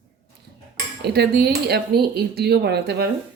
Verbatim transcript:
এটা দিয়েই আপনি ইডলিও বানাতে পারেন।